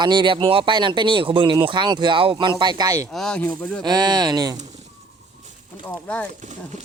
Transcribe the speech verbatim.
อันนี้แบบหมูเอาไปนั่นไปนี่เขาเบิ่งนี่หมูข้างเผื่อเอามันไปไกลเออหิวไปด้วยเออนี่มันออกได้